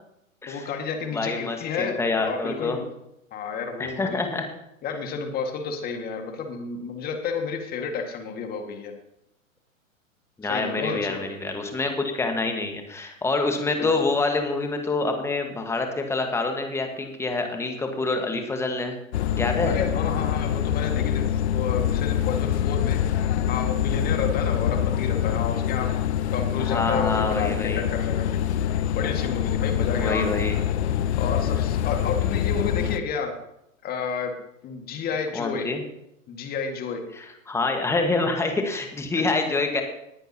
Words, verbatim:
वो गाड़ी जाके नीचे भाई गिरती है। मस्त सीन था यार और वो तो। बिल्कुल। हाँ यार वो मतलब, यार मिशन इम्पॉसिबल तो सही में यार, मतलब मुझे लगता है वो मेरी फेवरेट एक्शन मूवी अब हो गई है। सही यार में मेरी बहुत भी अच्छी यार मेरी मूवी। भी यार उसमें कुछ कहना ही नहीं है। और उसमें तो वो वाले मूवी में तो अपने भारत के कलाकारों ने भी एक्टिंग किया है, अनिल कपूर और अली फजल ने। याद है? अरे हाँ हाँ हाँ, वो तो मैंने देखी थी। वो मिशन इम्पॉसिबल फोर में, हाँ वो मिलियनियर रहता है ना, और पति रहता है, हाँ उसके यहाँ टॉम क्रूज जाता हाँ है उसे हाँ वही मारने का वही करने लगे। बड़ी अच्छी मूवी थी भाई, मजा आ गया। वही और वही। और सब, और, और तुमने ये मूवी देखी है क्या, जी आई कौन जोए? सी? जी आई जोए। हाँ यार, अरे भाई जी आई जोई